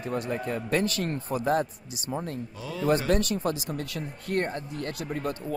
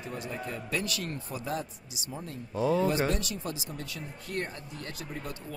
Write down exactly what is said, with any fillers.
It was like uh, benching for that this morning. Oh, he was okay. benching for this competition here at the H W Bot